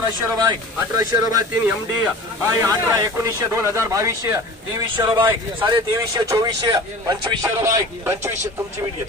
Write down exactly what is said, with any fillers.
अठराशे रुपये अठराशे रुपये तीन एमडी अठरा एकोणीसशे दोन हजार बावीसशे तेवीसशे रुपये साडे तेवीसशे चोवीसशे पंचवीसशे रुपये पंचवीसशे तुमची वीडियो